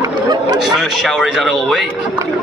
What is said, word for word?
His first shower he's had all week.